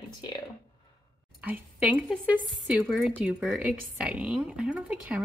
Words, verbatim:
too. I think this is super duper exciting. I don't know if the camera